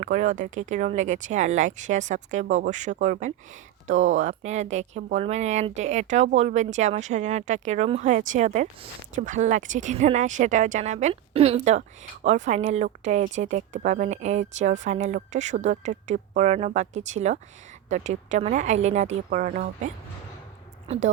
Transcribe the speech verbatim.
করে ওদেরকে কীরকম লেগেছে। আর লাইক শেয়ার সাবস্ক্রাইব অবশ্যই করবেন। তো আপনারা দেখে বলবেন, অ্যান্ড এটাও বলবেন যে আমার সাজানোটা কীরকম হয়েছে, ওদের কি ভালো লাগছে কিনা না সেটাও জানাবেন। তো ওর ফাইনাল লুকটা এই যে দেখতে পাবেন, এই যে ওর ফাইনাল লুকটা, শুধু একটা টিপ পরানো বাকি ছিল। তো টিপটা মানে আইলাইনার দিয়ে পরানো হবে। তো